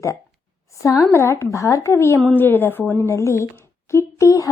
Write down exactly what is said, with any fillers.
ಸಾಮ್ರಾಟ್ ಭಾರ್ಗವಿಯ ಮುಂದಿಳಿದ ಫೋನಿನಲ್ಲಿ ಕಿಟ್ಟಿ